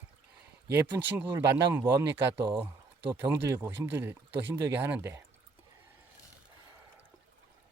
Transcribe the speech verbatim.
예쁜 친구를 만나면 뭐합니까? 또, 또 병들고 힘들, 또 힘들게 하는데.